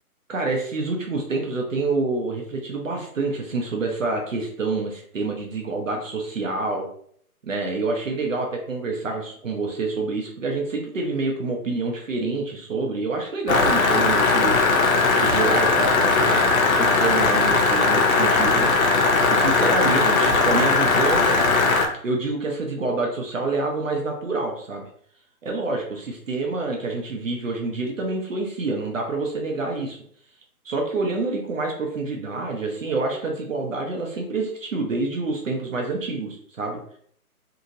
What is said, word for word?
Cara, esses últimos tempos eu tenho refletido bastante assim sobre essa questão, esse tema de desigualdade social, né? Eu achei legal até conversar com você sobre isso, porque a gente sempre teve meio que uma opinião diferente sobre. Eu acho legal a gente pelo menos se, se explorar essa, esse tema nesse, nesse sentido. E sinceramente, tipo, ao mesmo tempo, eu digo que essa desigualdade social ela é algo mais natural, sabe? É lógico, o sistema que a gente vive hoje em dia ele também influencia, não dá pra você negar isso. Só que olhando ali com mais profundidade, assim, eu acho que a desigualdade ela sempre existiu, desde os tempos mais antigos, sabe?